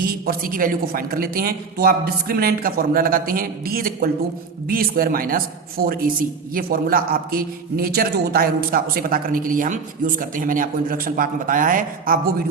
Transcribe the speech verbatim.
D और सी की value को फाइंड कर लेते हैं। तो आप डिस्क्रिमिनेंट का फॉर्मूला लगाते हैं, D is equal to be square minus four ए सी। ये फॉर्मूला आपके नेचर जो होता है रूट्स का उसे पता करने के लिए हम यूज करते हैं। मैंने आपको इंट्रोडक्शन पार्ट में बताया है, आप वो वीडियो